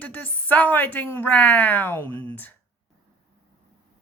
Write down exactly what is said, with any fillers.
the deciding round.